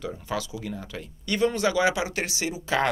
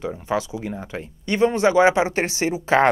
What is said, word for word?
um falso cognato aí. E vamos agora para o terceiro caso.